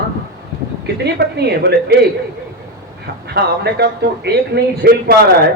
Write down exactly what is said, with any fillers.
कितनी पत्नी है? बोले एक। हाँ, हमने कहा तू एक नहीं झेल पा रहा है